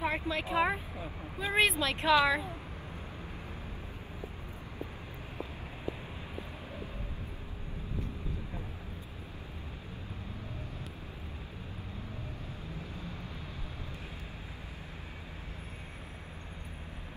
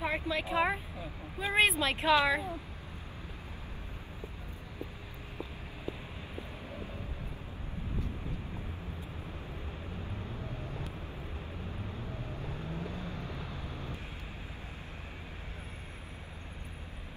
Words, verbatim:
Park my car? Where is my car?